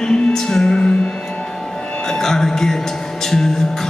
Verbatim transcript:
I gotta get to